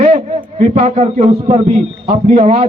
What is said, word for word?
कृपा करके उस पर भी अपनी आवाज